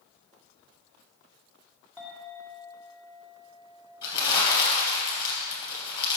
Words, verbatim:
(no speech)